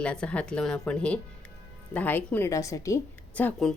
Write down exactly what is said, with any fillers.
तेलाचा हात लावून आपण हे दहा एक मिनिटासाठी झाकून